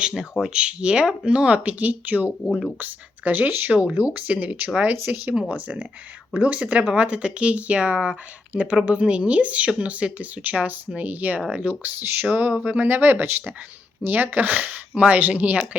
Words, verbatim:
не хоч є, ну а підіть у люкс. Скажіть, що у люксі не відчуваються хімозини. У люксі треба мати такий непробивний ніс, щоб носити сучасний люкс, що ви мене вибачте. Ніяка, майже ніяка